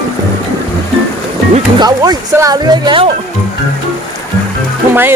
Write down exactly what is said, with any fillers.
อุ้ยคุณเขาอุ้ยสละเรืออีกแล้วทำไม